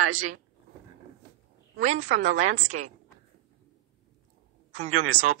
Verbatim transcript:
Wind from the landscape. 풍경에서